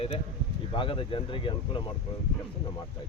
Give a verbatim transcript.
ಇದೆ. ಈ ಭಾಗದ ಜನರಿಗೆ ಅನುಕೂಲ ಮಾಡಿಕೊಳ್ಳುವಂಥ ಕೆಲಸ ನಾವು ಮಾಡ್ತಾ ಇದ್ದೀವಿ.